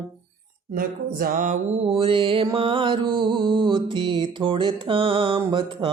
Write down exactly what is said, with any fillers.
नको जाऊ रे मारुती थोडे थांब थांब.